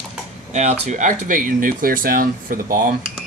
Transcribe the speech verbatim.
Now to activate your nuclear sound for the bomb,